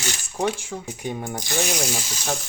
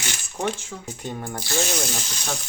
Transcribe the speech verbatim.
від скотчу, який ми наклеїли на початку